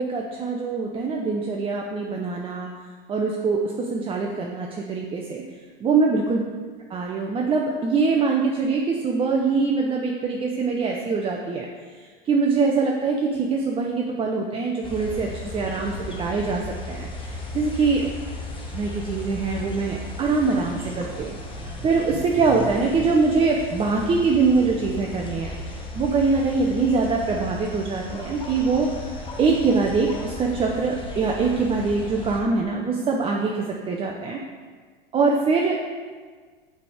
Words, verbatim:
एक अच्छा जो होता है ना दिनचर्या अपनी बनाना और उसको उसको संचालित करना अच्छे तरीके से, वो मैं बिल्कुल नहीं कर पा रही हूँ। मतलब ये मान के चलिए कि सुबह ही मतलब एक तरीके से मेरी ऐसी हो जाती है कि मुझे ऐसा लगता है कि ठीक है, सुबह ही के तो पल होते हैं जो थोड़े से अच्छे से आराम से बिताए जा सकते हैं। जैसे कि घर की चीज़ें हैं वो मैं आराम-आराम से करती हूँ। फिर उससे क्या होता है ना कि जो मुझे बाकी के दिन में जो चीज़ें करनी हैं, वो कहीं न कहीं इतनी ज़्यादा प्रभावित हो जाती हैं कि वो एक के बाद एक उसका चक्र या एक के बाद एक जो काम है ना, वो सब आगे खिसकते जाते हैं। और फिर